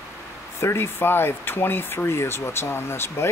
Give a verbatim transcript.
thirty-five twenty-three is what's on this bike.